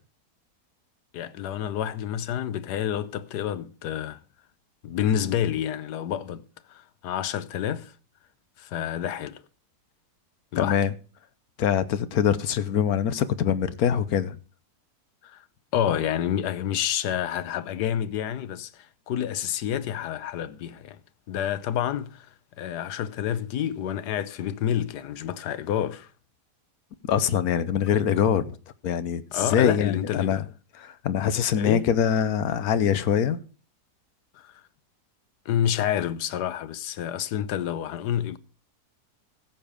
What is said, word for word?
يعني لو انا لوحدي مثلا بيتهيألي لو انت بتقبض آه، بالنسبة لي يعني لو بقبض عشر تلاف، فده حلو لوحدي. تمام. ت- ت- تقدر تصرف بيهم على نفسك وتبقى مرتاح وكده. اه يعني م- مش آه، هبقى جامد يعني، بس كل اساسياتي ه- هلبيها يعني. ده طبعا آه، عشر تلاف دي وانا قاعد في بيت ملك يعني مش بدفع ايجار. اصلا يعني ده من غير الايجار؟ طب يعني اه ازاي لا اللي انت يعني؟ اللي انا انا حاسس ان هي ايه، كده عالية شوية. مش عارف بصراحة، بس اصل انت لو هنقول